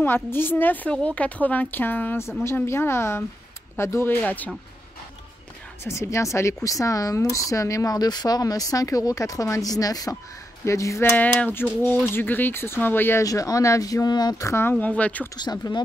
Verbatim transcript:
À dix-neuf euros quatre-vingt-quinze. Moi j'aime bien la, la dorée là, tiens. Ça c'est bien ça, les coussins mousse mémoire de forme, cinq euros quatre-vingt-dix-neuf. Il y a du vert, du rose, du gris, que ce soit un voyage en avion, en train ou en voiture tout simplement.